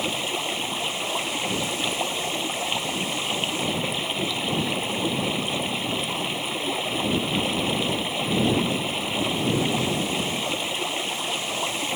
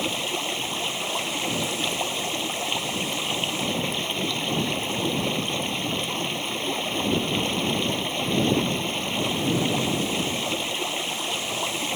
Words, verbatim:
(no speech)